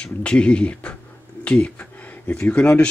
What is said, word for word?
deep, deep. If you can understand